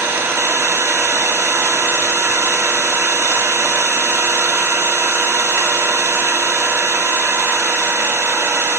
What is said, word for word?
(no speech)